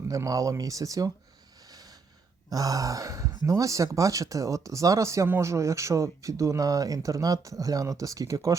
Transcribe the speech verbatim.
немало місяців. А, ну ось, як бачите, от зараз я можу, якщо піду на інтернет, глянути, скільки коштує.